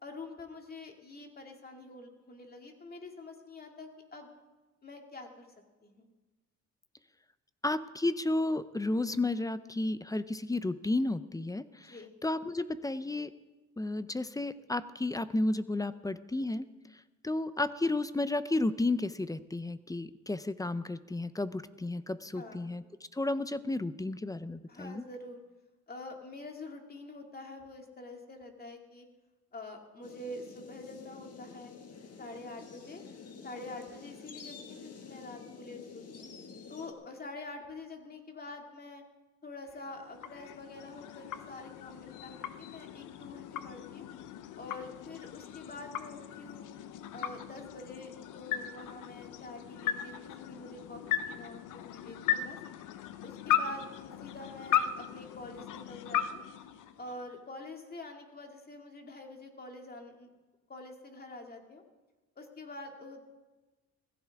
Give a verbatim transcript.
और रूम पे मुझे ये परेशानी होल होने लगी, तो मेरी समझ नहीं आता कि अब मैं क्या कर सकती हूँ? आपकी जो रोज़मर्रा की हर किसी की रूटीन होती है, जी। तो आप मुझे बताइए अ, जैसे आपकी आपने मुझे बोला आप पढ़ती हैं, तो आपकी रोज़मर्रा की रूटीन कैसी रहती है कि कैसे काम करती हैं, कब उठती हैं, कब सोती हाँ। हैं? कुछ थोड़ा मुझे अपने रूटीन के बारे में हाँ, बताइए। ज़रूर। अ, मेरा जो रूटीन होता है वो इस तरह से रहता है कि अ, मुझे सुबह जगना होता है साढ़े आठ बजे। साढ़े आठ बजे इसीलिए जगती हूँ क्योंकि मैं रात को लेट सोती हूँ। तो अ, साढ़े आठ बजे जगने के बाद मैं थोड़ा-सा अ, फ्रेश वगैरह होकर के सारे काम निपटा कर के मैं एक दो घंटे पढ़ती हूँ और फिर उसके बाद मैं उठती हूँ अ, दस बजे। तो वहाँ मैं चाय पी लेती हूँ, जिस दिन मुझे कॉफ़ी पीना हो तो लेती हूँ बस। उसके बाद सीधा मैं अपने कॉलेज निकल जाती हूँ और कॉलेज से आने के बाद जैसे मुझे ढाई बजे कॉलेज आन कॉलेज से घर आ जाती हूँ। उसके बाद अ,